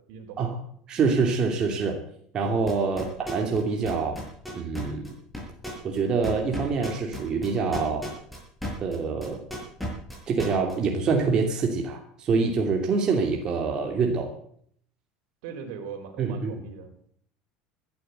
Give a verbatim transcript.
运动。啊，是是是是是，然后打篮球比较，嗯，我觉得一方面是属于比较，呃，这个叫也不算特别刺激吧，所以就是中性的一个运动。对对对，我蛮我蛮同嗯嗯。意的。